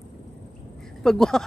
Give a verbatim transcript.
Pag